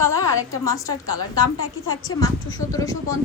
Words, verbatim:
Colour আর একটা mustard colour, দামটা কি থাকছে মাত্র সতেরোশো পঞ্চাশ।